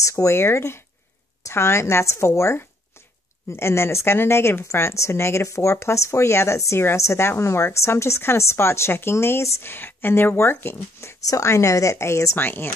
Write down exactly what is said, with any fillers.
squared time, that's four. And then it's got a negative in front, so negative four plus four, yeah, that's zero, so that one works. So I'm just kind of spot checking these, and they're working. So I know that A is my answer.